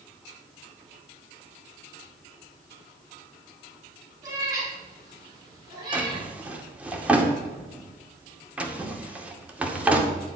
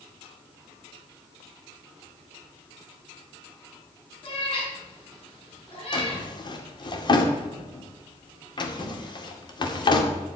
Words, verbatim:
(no speech)